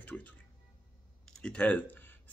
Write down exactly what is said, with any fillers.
Twitter. It has